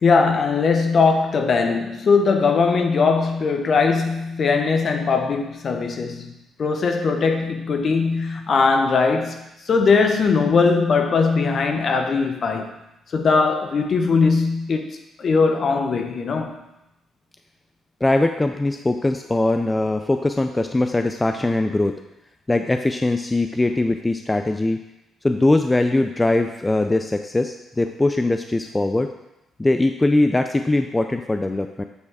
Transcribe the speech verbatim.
Yeah, and let's talk the balance. So the government jobs prioritize fairness and public services. Process protect equity and rights. So there's a noble purpose behind every fight. So the beautiful is it's your own way, you know. Private companies focus on uh, focus on customer satisfaction and growth, like efficiency, creativity, strategy. So those value drive uh, their success. They push industries forward. They equally That's equally important for development.